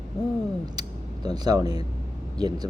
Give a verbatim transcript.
ตอนเช้านี่เย็นส